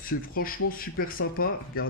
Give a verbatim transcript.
C'est franchement super sympa. Regardez.